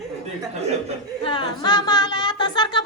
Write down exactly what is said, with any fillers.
मामा आला आता सारखा